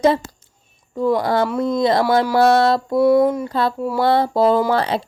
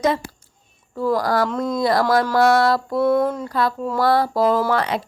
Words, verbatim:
তো আমি আমার মা বোন ঠাকুমা বড় মা এক